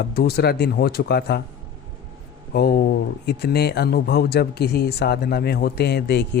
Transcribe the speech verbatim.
दूसरा दिन हो चुका था और इतने अनुभव जब किसी साधना में होते हैं, देखिए